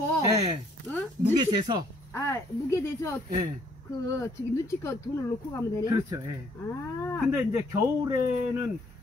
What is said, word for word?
예. 어? 무게 재서. 아, 무게 재서. 예. 그 저기 눈치껏 돈을 놓고 가면 되네요. 그렇죠. 예. 아. 근데 이제 겨울에는